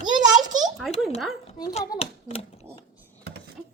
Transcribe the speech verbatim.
అయిపోయిందా? ఇంకా